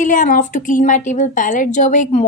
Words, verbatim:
I'm off to clean my table palette. जो अब एक